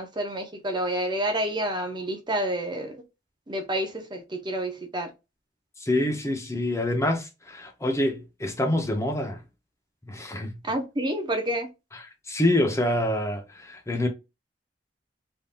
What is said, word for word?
conocer México, lo voy a agregar ahí a mi lista de, de países que quiero visitar. Sí, sí, sí. Además, oye, estamos de moda. ¿Ah, sí? ¿Por qué? Sí, o sea, en el